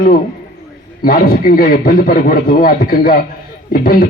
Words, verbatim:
మానసికంగా ఇబ్బంది పడకూడదు, ఆర్థికంగా ఇబ్బంది